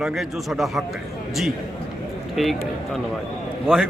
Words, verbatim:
ਕਰਾਂਗੇ ਜੋ ਸਾਡਾ ਹੱਕ ਹੈ ਜੀ। ਠੀਕ ਹੈ, ਧੰਨਵਾਦ। ਵਾਹਿਗੁਰੂ।